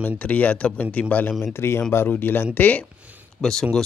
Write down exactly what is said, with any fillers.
menteri ataupun timbalan menteri yang baru dilantik bersungguh